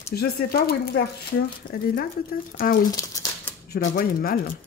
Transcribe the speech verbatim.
Je sais pas où est l'ouverture. Elle est là peut-être? Ah oui. Je la voyais mal.